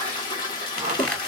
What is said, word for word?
(no speech)